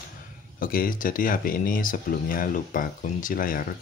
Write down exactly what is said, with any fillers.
Oke, jadi H P ini sebelumnya lupa kunci layar